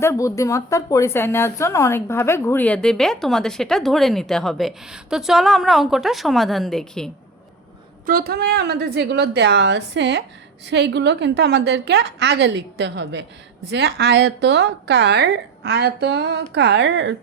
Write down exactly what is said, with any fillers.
বুদ্ধিমত্তার পরিচয় নেওয়ার জন্য অনেকভাবে ঘুরিয়ে দেবে, তোমাদের সেটা ধরে নিতে হবে। তো চলো আমরা অঙ্কটা সমাধান দেখি। প্রথমে আমাদের যেগুলো দেওয়া আছে সেইগুলো কিন্তু আমাদেরকে আগে লিখতে হবে, যে আয়তকার আয়তকার